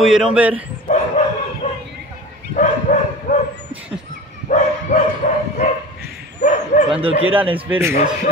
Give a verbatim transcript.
¿Pudieron ver? Cuando quieran, esperen.